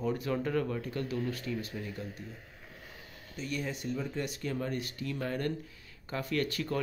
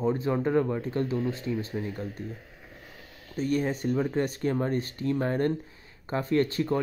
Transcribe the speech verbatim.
Horizontal और vertical दोनों steam इसमें निकलती है। तो ये है सिल्वर क्रेस्ट की हमारी स्टीम आयरन, काफ़ी अच्छी क्वालिटी